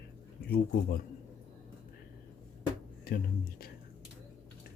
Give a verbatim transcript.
요거만 떼어냅니다.